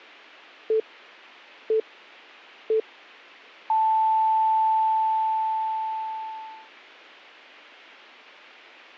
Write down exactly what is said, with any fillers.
(no speech)